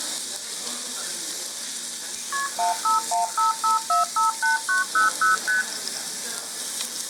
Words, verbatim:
(no speech)